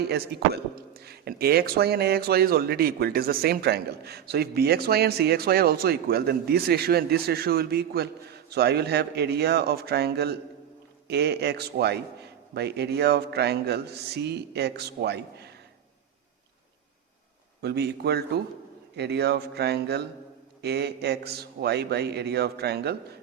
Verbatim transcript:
as equal, and A X Y and A X Y is already equal, it is the same triangle. So if B X Y and C X Y are also equal, then this ratio and this ratio will be equal. So I will have area of triangle A X Y by area of triangle C X Y will be equal to area of triangle A X Y by area of triangle